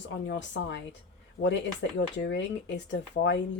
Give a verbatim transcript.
on your side. What it is that you're doing is divinely